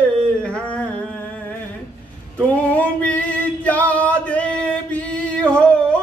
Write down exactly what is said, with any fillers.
हैं, तुम भी जा देवी हो।